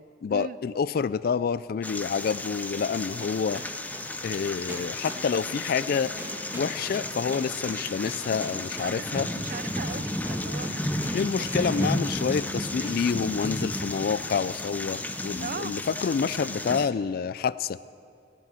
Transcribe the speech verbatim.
بقى الاوفر بتاع باور فاميلي عجبه، لقى ان هو آه، حتى لو في حاجة وحشة فهو لسه مش لامسها او مش عارفها. مش عارفها قصدي، فاللي هو ايه المشكلة اما اعمل شوية تسويق ليهم وانزل في مواقع واصور. اه واللي فاكره المشهد بتاع الحادثة